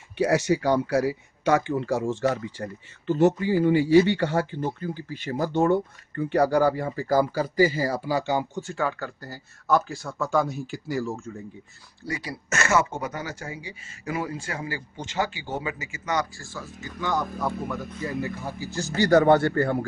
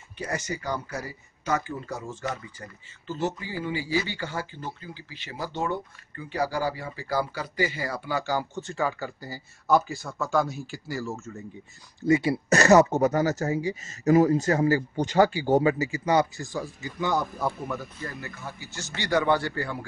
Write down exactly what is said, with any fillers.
कि ऐसे काम करें ताकि उनका रोज़गार भी चले। तो नौकरियों, इन्होंने ये भी कहा कि नौकरियों के पीछे मत दौड़ो, क्योंकि अगर आप यहाँ पे काम करते हैं, अपना काम खुद स्टार्ट करते हैं, आपके साथ पता नहीं कितने लोग जुड़ेंगे। लेकिन आपको बताना चाहेंगे, इन्होंने इनसे हमने पूछा कि गवर्नमेंट ने कितना आपसे कितना आप, आपको मदद किया। इन्होंने कहा कि जिस भी दरवाजे पे हम